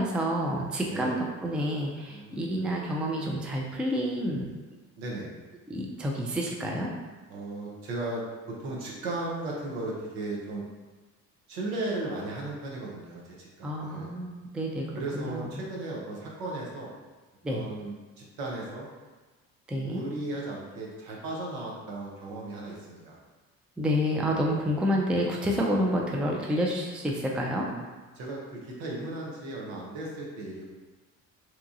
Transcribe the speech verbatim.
그래서 직감 덕분에 일이나 경험이 좀 잘 풀린 네네. 이 적이 있으실까요? 어 제가 보통 직감 같은 거를 되게 좀 신뢰를 많이 하는 편이거든요, 제 직감을. 아 네네. 그래서 그렇군요. 최근에 어떤 사건에서 네. 어떤 집단에서 네. 무리하지 않게 잘 빠져나왔던 경험이 하나 있습니다. 네. 아 너무 궁금한데 구체적으로 한번 들어 들려주실 수 있을까요? 제가 그 기타 입문한 지 얼마 안 됐을 때 일이거든요.